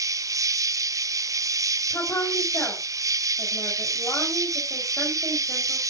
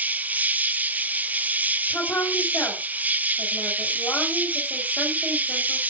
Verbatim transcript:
Papa himself, said Margaret, longing to say something gentle